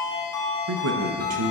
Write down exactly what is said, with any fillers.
Frequently, the two